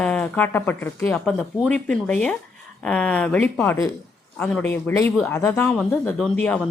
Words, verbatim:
காட்டப்பட்டிருக்கு. அப்போ அந்த பூரிப்பினுடைய வெளிப்பாடு, அதனுடைய விளைவு, அதை தான் வந்து இந்த தொந்தியா வந்து